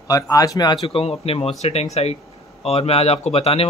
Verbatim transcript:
और आज मैं आ चुका हूँ अपने मॉन्स्टर टैंक साइट और मैं आज आपको बताने